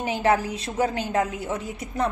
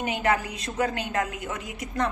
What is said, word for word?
नहीं डाली, शुगर नहीं डाली और ये कितना